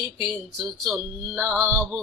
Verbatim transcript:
చూపించుచున్నావు